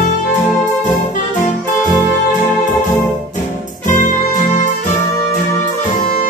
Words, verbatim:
(no speech)